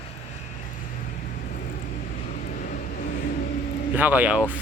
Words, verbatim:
แล้วก็เอา